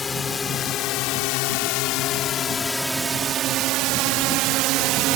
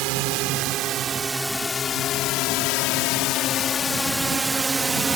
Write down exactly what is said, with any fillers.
(no speech)